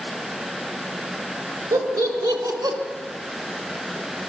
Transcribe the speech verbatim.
(no speech)